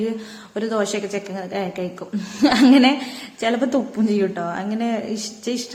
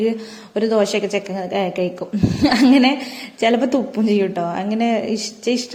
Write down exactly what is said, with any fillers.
ഒരു ദോശയൊക്കെ ചെക്കൻ കഴിക്കും. അങ്ങനെ ചിലപ്പോൾ തുപ്പും ചെയ്യും കേട്ടോ. അങ്ങനെ ഇഷ്ട ഇഷ്ടം